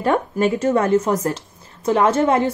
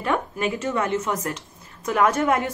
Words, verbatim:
a negative value for z. So larger values